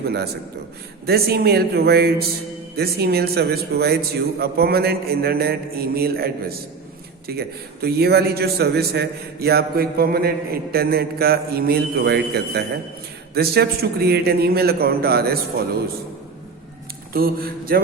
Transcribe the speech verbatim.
बना सकते हो। This email provides this email service provides you a permanent internet email address. ठीक है, तो ये वाली जो सर्विस है ये आपको एक परमानेंट इंटरनेट का ईमेल प्रोवाइड करता है। The steps to create an email account are as follows. तो जब